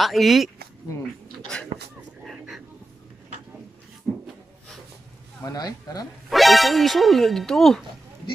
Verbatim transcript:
Ai. Hmm. Mana ay? Karan? Isu isu dito.